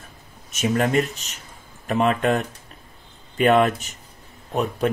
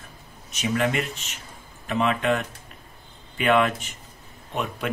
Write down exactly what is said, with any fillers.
शिमला मिर्च, टमाटर, प्याज और पनीर